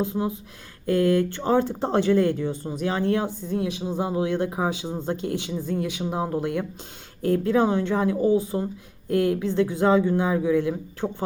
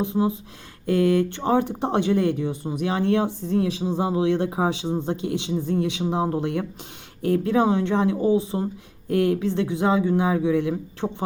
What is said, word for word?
E, artık da acele ediyorsunuz. Yani ya sizin yaşınızdan dolayı ya da karşınızdaki eşinizin yaşından dolayı e, bir an önce hani olsun e, biz de güzel günler görelim. Çok